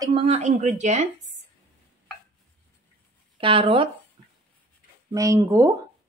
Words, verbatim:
ating mga ingredients. Carrot, mango,